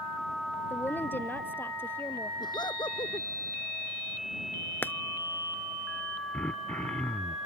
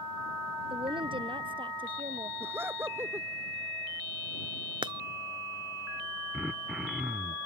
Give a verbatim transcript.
The woman did not stop to hear more.